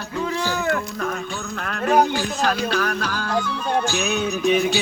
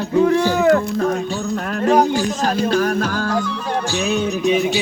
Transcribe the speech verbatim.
Ger ger ger